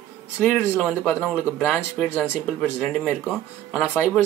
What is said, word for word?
ஸ்லீடர்ஸில் வந்து பார்த்தீங்கன்னா உங்களுக்கு branch bats and simple bats ரெண்டுமே இருக்கும். ஆனால் ஃபைபர்ஸ்